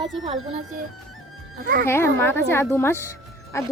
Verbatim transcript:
আছে ফাল্গুন আছে। হ্যাঁ মা কাছে আর দু মাস